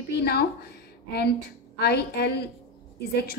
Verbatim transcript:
now, and I L is actually